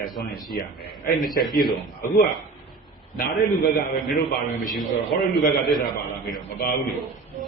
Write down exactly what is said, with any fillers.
ဆိုရင်ရှိရမယ်အဲ့နှစ်ချက်ပြည့်စုံအခုကနားတဲ့လူဘက်ကပဲမင်းတို့ပါလို့မရှိဘူးဆိုတော့ဟောတဲ့လူဘက်ကသစ္စာပါလာပြီတော့မပါဘူးလေ